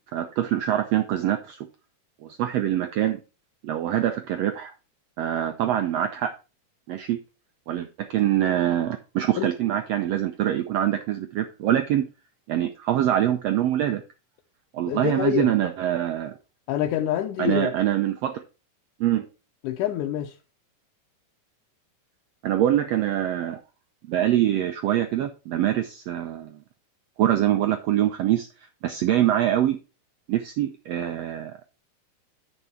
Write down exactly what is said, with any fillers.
فالطفل مش هيعرف ينقذ نفسه. وصاحب المكان لو هدفك الربح، آه، طبعا معاك حق، ماشي، ولكن آه، مش مختلفين معاك، يعني لازم تر- يكون عندك نسبة ربح، ولكن يعني حافظ عليهم كأنهم ولادك. والله دي يا مازن، حقيقة. انا آه، انا كان عندي. انا انا من فترة. مم. نكمل ماشي. انا بقول لك، انا بقالي شوية كده بمارس آه، كورة زي ما بقول لك كل يوم خميس، بس جاي معايا قوي. نفسي آه،